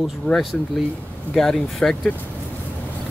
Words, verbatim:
recently got infected